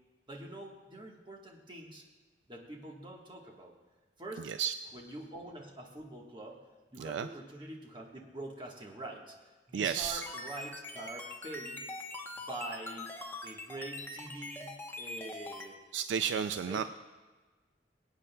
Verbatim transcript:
But you know, there are important things that people don't talk about. First, Yes. when you own a, a football club, you have the Yeah. opportunity to have the broadcasting rights. These are Yes. rights that are paid by a great T V uh, Stations and not.